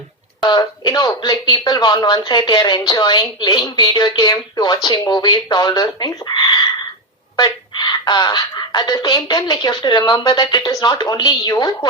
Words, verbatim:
Uh, you know, like people on one side they are enjoying playing video games, watching movies, all those things. But uh, at the same time, like you have to remember that it is not only you who